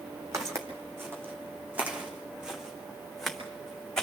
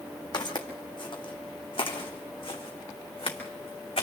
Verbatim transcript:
(no speech)